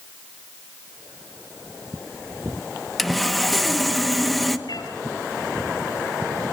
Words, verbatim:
(no speech)